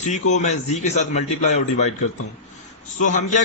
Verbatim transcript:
Three को मैं जी के साथ मल्टीप्लाई और डिवाइड करता हूँ। सो so, हम क्या